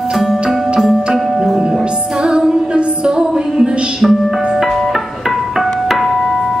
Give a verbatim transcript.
No more sound of sewing machines.